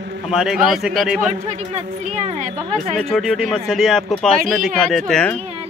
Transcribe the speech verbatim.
हमारे गांव से करीबन छोटी छोटी मछलियाँ हैं, बहुत इसमें छोटी छोटी मछलियाँ आपको पास में दिखा देते हैं।